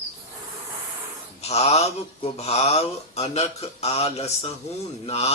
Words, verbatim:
भाव को भाव अनख आलसहु ना